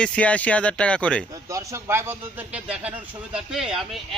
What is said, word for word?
ছিয়াশি হাজার টাকা করে। দর্শক ভাই বন্ধুদেরকে দেখানোর সুবিধাতে আমি